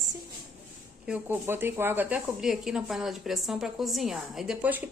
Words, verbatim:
Eu botei com água, até cobrir aqui na panela de pressão para cozinhar. Aí depois que